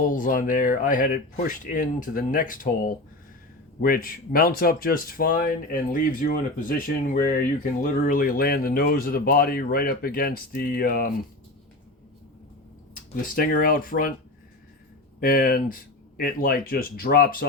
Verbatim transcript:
holes on there. I had it pushed into the next hole, which mounts up just fine and leaves you in a position where you can literally land the nose of the body right up against the um, the stinger out front, and it like just drops